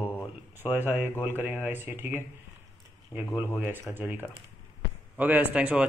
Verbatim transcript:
सो ऐसा ये गोल करेंगे गाइस ये, ठीक है। ये गोल हो गया इसका जरी का। Okay guys, thanks for